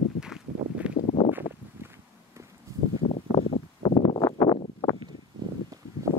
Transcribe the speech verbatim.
(no speech)